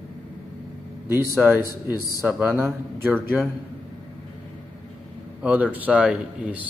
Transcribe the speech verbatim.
This side is Savannah, Georgia. Other side is